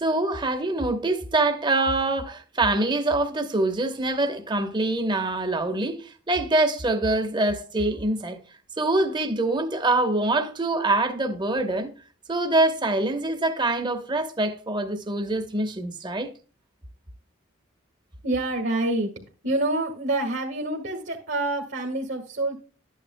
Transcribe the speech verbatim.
So, have you noticed that uh, families of the soldiers never complain uh, loudly, like their struggles uh, stay inside? So, they don't uh, want to add the burden. So, their silence is a kind of respect for the soldiers' missions, right? Yeah, right. You know, the have you noticed uh, families of sol-